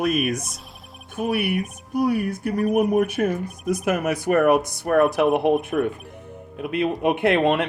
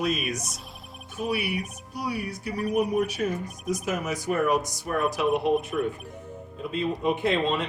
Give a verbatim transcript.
Please. Please, please, give me one more chance. This time I swear I'll swear I'll tell the whole truth. It'll be okay, won't it?